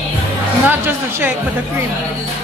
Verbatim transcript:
Not just the shake, but the cream.